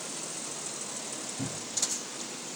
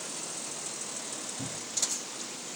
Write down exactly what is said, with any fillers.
(no speech)